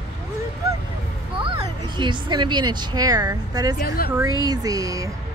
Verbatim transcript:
Look how fun. He's just gonna be in a chair. That is yeah, crazy.